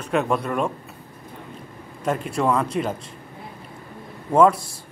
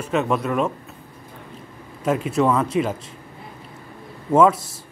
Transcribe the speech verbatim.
এক ভদ্রলোক, তার কিছু আঁচিল আছে। হোয়াটস